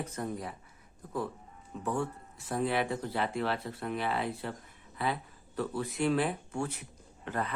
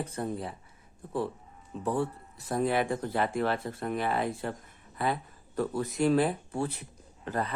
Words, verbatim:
संज्ञा, देखो बहुत संज्ञा है, देखो जातिवाचक संज्ञा ये सब है, तो उसी में पूछ रहा